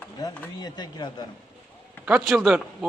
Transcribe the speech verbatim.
Ben Üniyet'e kiradarım. Kaç yıldır bu